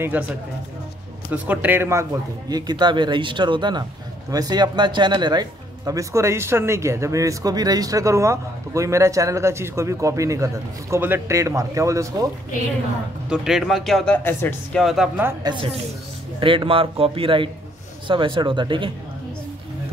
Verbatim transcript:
नहीं कर सकते, तो उसको ट्रेडमार्क बोलते हैं। ये किताब है, रजिस्टर होता है ना, तो वैसे ही अपना चैनल है राइट, तब इसको रजिस्टर नहीं किया। जब मैं इसको भी रजिस्टर करूँगा तो कोई मेरा चैनल का चीज़ कोई भी कॉपी नहीं करता, तो उसको बोलते ट्रेडमार्क। क्या बोलते उसको? ट्रेडमार्क। तो ट्रेडमार्क क्या होता है? एसेट्स। क्या होता है अपना? एसेट्स। ट्रेडमार्क, कॉपीराइट सब एसेट होता है, ठीक है।